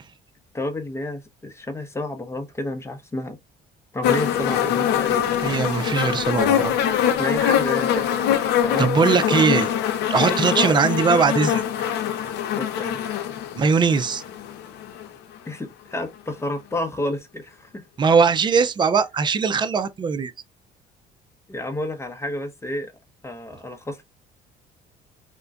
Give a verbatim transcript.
التوابل اللي هي شبه السبع بهارات كده، أنا مش عارف اسمها، أو هي السبع بهارات تقريبا. هي مفيش غير سبع بهارات. لا، هي حاجة زيها كده. طب بقول لك ايه، احط تاتش من عندي بقى بعد اذنك. حط يا عم. مايونيز. لا، أنت خربتها خالص كده. ما هو هشيل، اسمع بقى، هشيل الخل واحط مايونيز. يا عم أقول لك على حاجة بس إيه، آه، ألخص